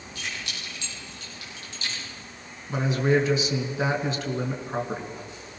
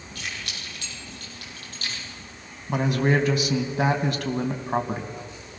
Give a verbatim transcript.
But as we're just seeing, that is to limit property.